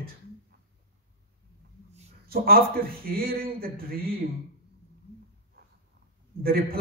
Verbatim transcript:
So after hearing the dream, the reply